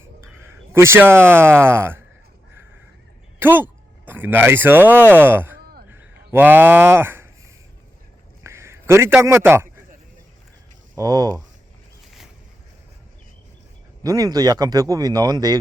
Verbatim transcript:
굿샷. 툭. 나이스. 와. 거리 딱 맞다. 어. 누님도 약간 배꼽이 나오는데